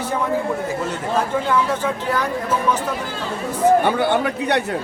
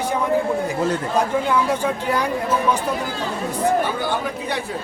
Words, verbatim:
আমাদের বলে দেয় বলে দেয় তার জন্য আমরা সব ট্রেন এবং বস্তা আমরা আমরা কি চাইছেন?